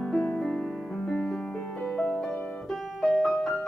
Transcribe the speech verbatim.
(no speech)